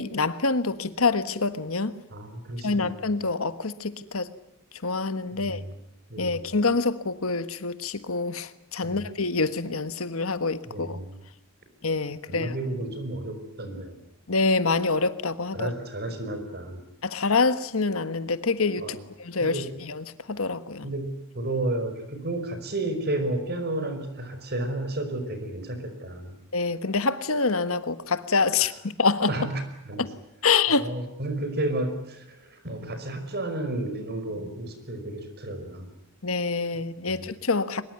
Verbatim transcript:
남편도 기타를 치거든요. 저희 남편도 어쿠스틱 기타 좋아하는데, 예, 김광석 곡을 주로 치고, 잔나비 요즘 연습을 하고 있고, 예, 그래요. 잔나비 곡은 좀 어렵던데. 네, 많이 어렵다고 하더라고요. 잘, 잘하시나 보다. 아, 잘하지는 않는데 되게 유튜브 어, 보면서 근데, 열심히 연습하더라고요. 근데 부러워요. 그럼 같이 이렇게 뭐 피아노랑 기타 같이 하셔도 되게 괜찮겠다. 네, 근데 합주는 안 하고 각자 지금 아니지. 어, 저는 그렇게 막 어, 같이 합주하는 이런 거 모습들이 되게 좋더라고요. 네, 예, 음. 좋죠. 각